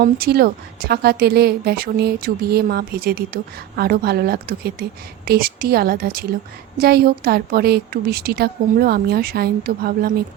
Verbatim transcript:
কম ছিল, ছাঁকা তেলে বেসনে চুবিয়ে মা ভেজে দিত, আরও ভালো লাগতো খেতে, টেস্টই আলাদা ছিল। যাই হোক, তারপরে একটু বৃষ্টিটা কমলো, আমি আর সায়ন তো ভাবলাম